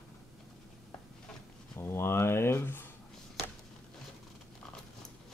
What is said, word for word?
alive.